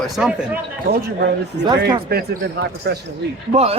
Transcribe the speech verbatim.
something. Told you, bro. This is very expensive and high professional weed. But